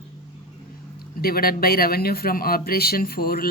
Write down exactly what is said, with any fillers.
divided by revenue from operation four